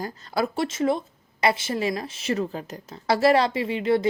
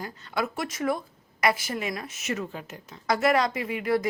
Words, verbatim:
हैं और कुछ लोग एक्शन लेना शुरू कर देते हैं। अगर आप ये वीडियो